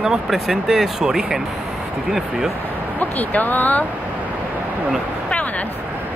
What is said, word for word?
Tengamos presente su origen. ¿Tú tienes frío? Un poquito. Bueno. Vámonos.